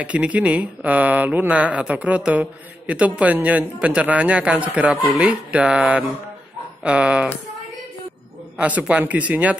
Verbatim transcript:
Gini-gini, uh, Luna atau Kroto itu pencernaannya akan segera pulih dan uh, asupan gizinya